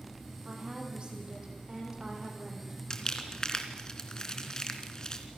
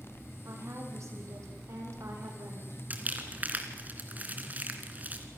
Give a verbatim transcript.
I have received it, and I have read it.